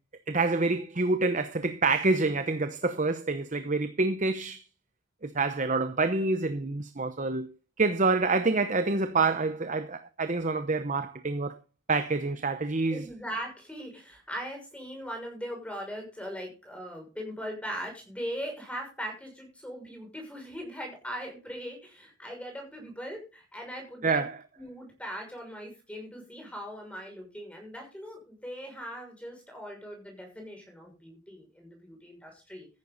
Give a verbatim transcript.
It has a very cute and aesthetic packaging. I think that's the first thing. It's like very pinkish. It has like, a lot of bunnies and small small kids on it. I think I, I think it's a part. I, I, I think it's one of their marketing or packaging strategies. Exactly. I have seen one of their products, uh, like uh, Pimple Patch. They have packaged it so beautifully that I pray I get a pimple and I put that Yeah, cute patch on my skin to see how am I looking. And that, you know, they have just altered the definition of beauty in the beauty industry.